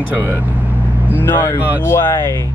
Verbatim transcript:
to it. No way.